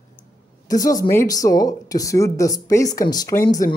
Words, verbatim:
This was made so to suit the space constraints in